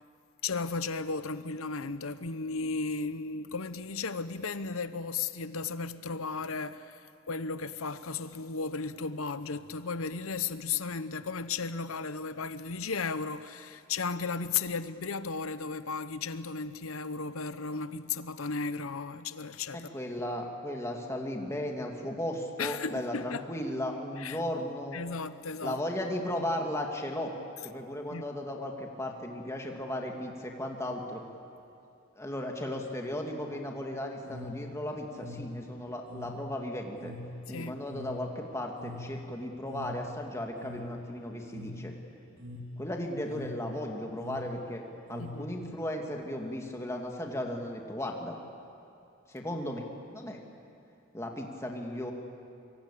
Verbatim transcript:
ce la facevo tranquillamente, quindi come ti dicevo dipende dai posti e da saper trovare quello che fa al caso tuo per il tuo budget. Poi per il resto, giustamente, come c'è il locale dove paghi tredici euro, c'è anche la pizzeria di Briatore dove paghi centoventi euro per una pizza pata negra, eccetera, E eccetera. quella, quella sta lì bene al suo posto, bella tranquilla, un giorno. Esatto, La esatto. voglia di provarla ce l'ho, che poi pure quando vado da qualche parte mi piace provare pizza e quant'altro. Allora c'è lo stereotipo che i napoletani stanno dietro la pizza, sì, ne sono la, la prova vivente. Quindi Sì. quando vado da qualche parte cerco di provare, assaggiare e capire un attimino che si dice. Quella di Briatore la voglio provare perché alcuni influencer che ho visto che l'hanno assaggiata hanno detto guarda, secondo me non è la pizza migliore